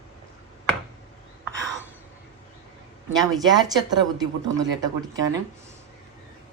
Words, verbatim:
ഞാൻ വിചാരിച്ചത്ര ബുദ്ധിമുട്ടൊന്നുമില്ല കേട്ടോ കുടിക്കാനും.